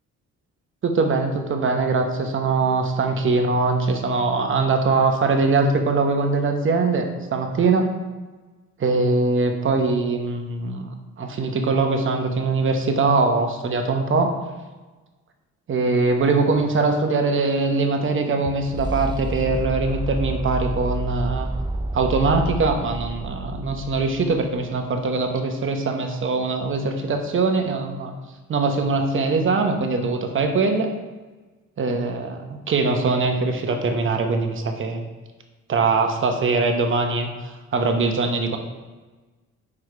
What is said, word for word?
Tutto bene, tutto bene, grazie. Sono stanchino oggi, sono andato a fare degli altri colloqui con delle aziende stamattina e poi mh, ho finito i colloqui, sono andato in università, ho studiato un po' e volevo cominciare a studiare le, le materie che avevo messo da parte per rimettermi in pari con eh, automatica, ma non, non sono riuscito perché mi sono accorto che la professoressa ha messo una nuova esercitazione e una nuova simulazione d'esame, quindi ho dovuto fare quelle eh, che non sono neanche riuscito a terminare, quindi mi sa che tra stasera e domani avrò bisogno di...